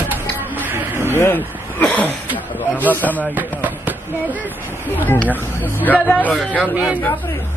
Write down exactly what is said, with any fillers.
Bugun.